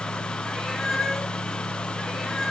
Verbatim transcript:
(no speech)